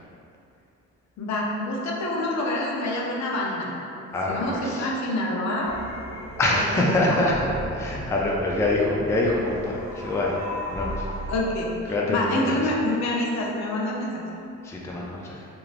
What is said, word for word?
Va, búscate unos lugares donde haya buena banda. Si vamos a ir a Sinaloa, hay que buscar. Arre, pues ya dijo, ya dijo, compa. Sí, vale. Nos vemos. Ok. Cuídate Va, mucho, entonces me, Melissa. me avisas, me mandas mensaje. Sí, te mando un mensaje.